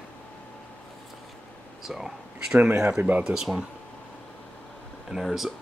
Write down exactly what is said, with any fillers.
So extremely happy about this one. And there's